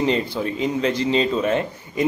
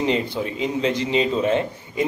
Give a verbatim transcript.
Invaginate sorry invaginate हो रहा है।